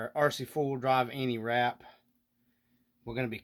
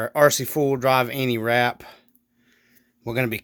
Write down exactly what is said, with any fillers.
R C four-wheel drive anti-wrap. We're going to be